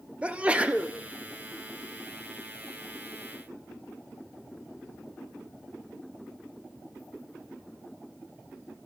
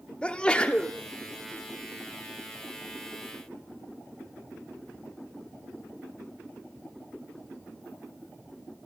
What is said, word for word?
(no speech)